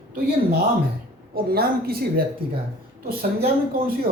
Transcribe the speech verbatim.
तो ये नाम है और नाम किसी व्यक्ति का है, तो संज्ञा में कौन सी